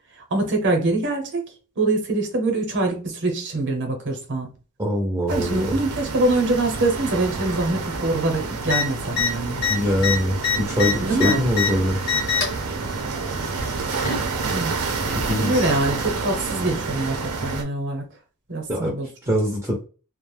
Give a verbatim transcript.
Ama tekrar geri gelecek. Dolayısıyla işte böyle üç aylık bir süreç için birine bakıyoruz falan. Allah Ben şimdi Allah. bunu keşke bana önceden söylesenize ben içeri zahmet edip oralara gelmesem yani. Yani üç aylık bir Değil şey mi? mi oldu öyle? Böyle yani çok tatsız geçiyor hakikaten genel olarak. Biraz Ya sinir bozucu. biraz da